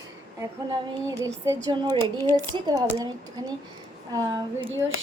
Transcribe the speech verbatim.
এখন আমি রিলসের জন্য রেডি হয়েছি, তো ভাবলাম একটুখানি ভিডিও